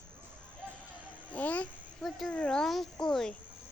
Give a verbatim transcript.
Eh, পুতুল রং কই?